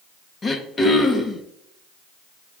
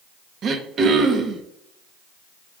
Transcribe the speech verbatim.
(no speech)